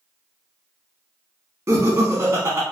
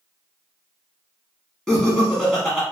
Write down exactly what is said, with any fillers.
(no speech)